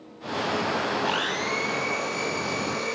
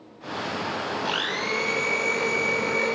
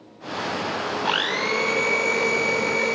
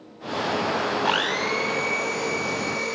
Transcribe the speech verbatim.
(no speech)